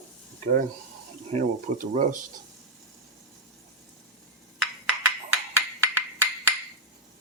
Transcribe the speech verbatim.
Okay, here we'll put the rest.